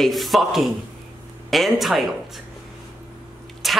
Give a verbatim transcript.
a fucking entitled